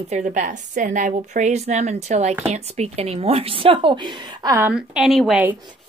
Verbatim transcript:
They're the best, and I will praise them until I can't speak anymore. So um, anyway,